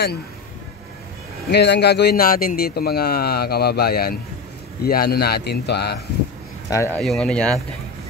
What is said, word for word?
Ngayon ang gagawin natin dito mga kababayan, iano natin to ah. Yung ano niya,